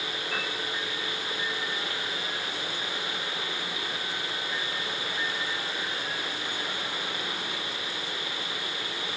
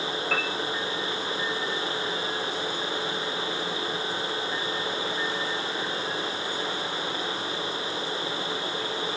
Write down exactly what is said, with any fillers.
(no speech)